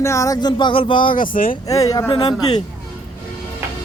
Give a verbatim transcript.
আরেকজন পাগল পাওয়া গেছে। এই আপনার নাম কি?